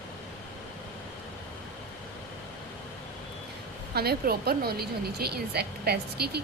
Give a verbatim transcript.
हमें proper knowledge होनी चाहिए इंसेक्ट पेस्ट की कि